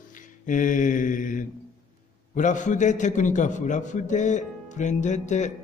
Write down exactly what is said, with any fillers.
えー、グラフでテクニカフ、グラフでブレンデで